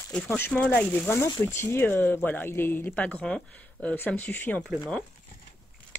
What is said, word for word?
Et franchement, là, il est vraiment petit. Euh, voilà, il est, il est pas grand. Euh, ça me suffit amplement.